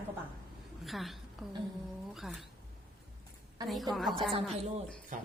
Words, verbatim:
กว่าบาทค่ะโอ้ค่ะอันนี้เป็นของอาจารย์ไพโรจน์